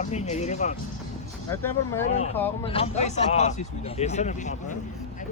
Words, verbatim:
Yerim var. Hatta ben meğerim kağım. Tam kayısı alfası ismi de. Desene.